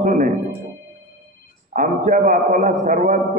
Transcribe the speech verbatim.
आमच्या बापाला सर्वात